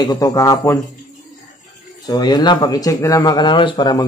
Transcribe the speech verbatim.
ko to kahapon. So, yun lang. Paki-check nila mga kanarons para mag